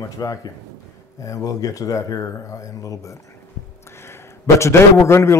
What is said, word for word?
much vacuum, and we'll get to that here uh, in a little bit. But today we're going to be